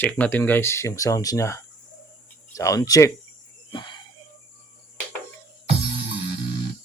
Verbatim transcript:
Check natin guys yung sounds niya. Sound check.